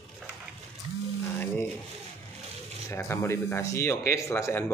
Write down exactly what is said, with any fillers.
Nah ini saya akan modifikasi. Oke, setelah saya